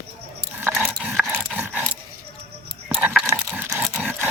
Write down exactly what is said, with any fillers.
(no speech)